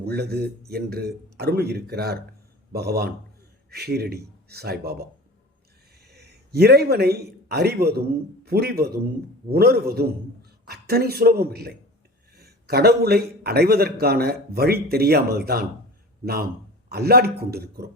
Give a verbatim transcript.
உள்ளது என்று அருளியிருக்கிறார் பகவான் ஷீரடி சாய்பாபா. இறைவனை அறிவதும் புரிவதும் உணர்வதும் அத்தனை சுலபம் இல்லை. கடவுளை அடைவதற்கான வழி தெரியாமல்தான் நாம் அல்லாடிக் கொண்டிருக்கிறோம்.